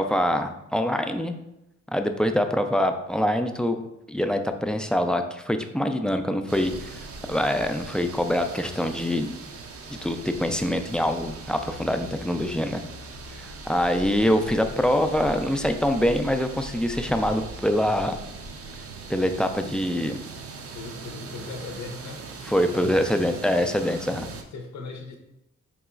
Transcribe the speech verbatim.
prova online, aí depois da prova online tu ia na etapa presencial lá, que foi tipo uma dinâmica, não foi, é, não foi cobrado questão de, de tu ter conhecimento em algo aprofundado em tecnologia, né? Aí eu fiz a prova, não me saí tão bem, mas eu consegui ser chamado pela, pela etapa de... Foi, pelos excedentes, é, excedentes, aham.